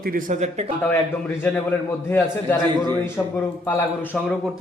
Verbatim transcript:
তিরিশ হাজার টাকা, তাও একদম রিজনেবলের মধ্যে আছে। যারা গরু এইসব গরু পালা গরু সংগ্রহ করতে